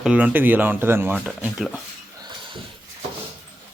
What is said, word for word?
పిల్లలు ఉంటే ఇది ఇలా ఉంటుంది అన్నమాట ఇంట్లో.